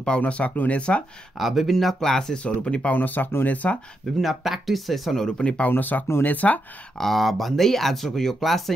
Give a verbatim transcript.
pound सक्नुहुनेछ विभिन्न क्लासेसहरु पनि पाउन सक्नुहुनेछ विभिन्न प्र्याक्टिस सेसनहरु पनि पाउन सक्नुहुनेछ भन्दै आजको यो क्लास